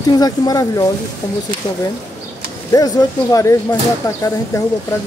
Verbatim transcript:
Temos aqui maravilhosos, como vocês estão vendo. dezoito no varejo, mas no atacado a gente derruba para